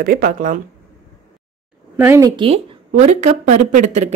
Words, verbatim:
போய் பார்க்கலாம். நான் இன்னைக்கு ஒரு கப் பருப்பு எடுத்திருக்கேன்.